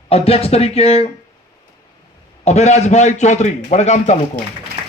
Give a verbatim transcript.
અધ્યક્ષ તરીકે અભયરાજભાઈ ચૌધરી, વડગામ તાલુકો.